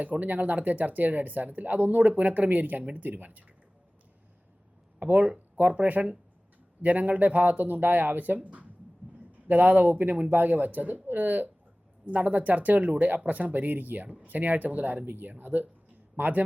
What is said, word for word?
കൊണ്ട് ഞങ്ങൾ നടത്തിയ ചർച്ചയുടെ അടിസ്ഥാനത്തിൽ അതൊന്നുകൂടി പുനഃക്രമീകരിക്കാൻ വേണ്ടി തീരുമാനിച്ചിട്ടുണ്ട്. അപ്പോൾ കോർപ്പറേഷൻ ജനങ്ങളുടെ ഭാഗത്തുനിന്നുണ്ടായ ആവശ്യം ഗതാഗത വകുപ്പിൻ്റെ മുൻപാകെ വച്ചത് നടന്ന ചർച്ചകളിലൂടെ ആ പ്രശ്നം പരിഹരിക്കുകയാണ്. ശനിയാഴ്ച മുതൽ ആരംഭിക്കുകയാണ്. അത് മാധ്യമ